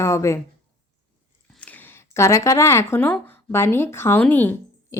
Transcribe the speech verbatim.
হবে। কারা কারা এখনও বানিয়ে খাওনি